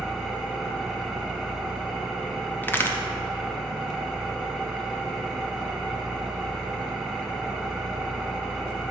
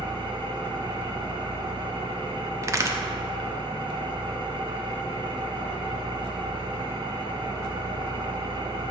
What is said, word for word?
(no speech)